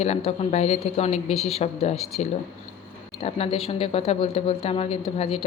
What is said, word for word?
গেলাম তখন বাইরে থেকে অনেক বেশি শব্দ আসছিল। তা আপনাদের সঙ্গে কথা বলতে বলতে আমার কিন্তু ভাজিটা